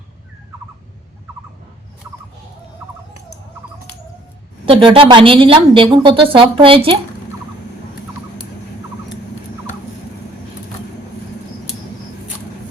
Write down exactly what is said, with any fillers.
তো ডোটা বানিয়ে নিলাম, দেখুন কত সফট হয়েছে।